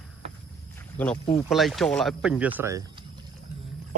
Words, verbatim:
cái nó pu play cho lại pin việt sài